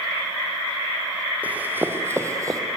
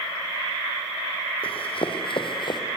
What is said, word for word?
(no speech)